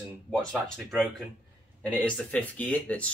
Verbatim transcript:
and what's actually broken, and it is the fifth gear that's